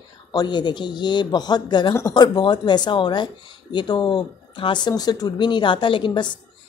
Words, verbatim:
और ये देखें ये बहुत गर्म और बहुत वैसा हो रहा है, ये तो हाथ से मुझसे टूट भी नहीं रहा था, लेकिन बस